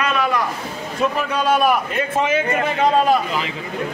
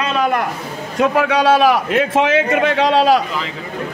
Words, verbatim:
गालाला super गालाला एक सौ एक रुपए गालाला।